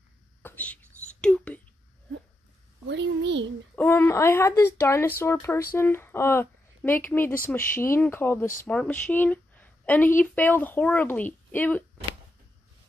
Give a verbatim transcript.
Cause she's stupid. What do you mean? Um, I had this dinosaur person, uh, make me this machine called the Smart Machine, and he failed horribly. It,